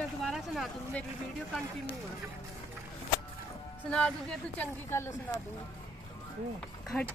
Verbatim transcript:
दोबारा सुना दूंगी, मेरी वीडियो कंटिन्यू है, सुना दूंगी, तू चंगी गल सुना दूंगी।